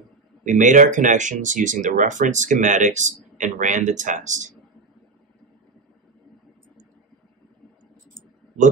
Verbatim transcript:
We made our connections using the reference schematics and ran the test.